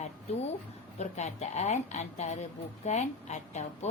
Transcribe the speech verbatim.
Satu perkataan antara bukan ataupun